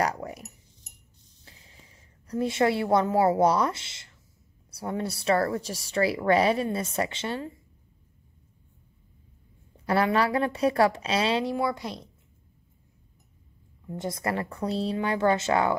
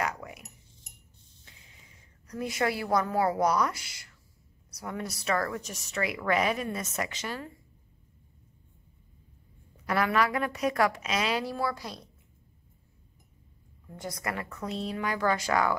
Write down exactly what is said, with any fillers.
that way. Let me show you one more wash. So I'm going to start with just straight red in this section. And I'm not going to pick up any more paint. I'm just going to clean my brush out